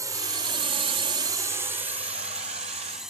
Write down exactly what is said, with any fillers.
(no speech)